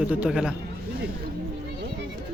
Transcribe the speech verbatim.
তো খেলা